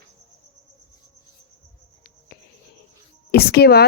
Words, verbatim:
इसके बाद